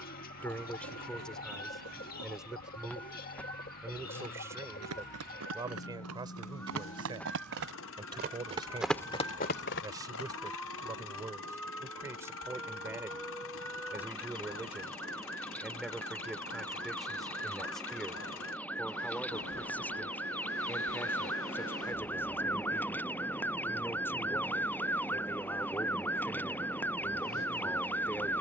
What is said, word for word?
during which he closed his eyes and his lips moved, and he looked so strange that Robin's hand crossed the room to where he sat and took hold of his hand. As she whispered loving words, we crave support in vanity, as we do in religion, and never forgive contradictions in that sphere, for however persistent and passionate such prejudices may be, we know too well that they are woven in finitude in what we call failure.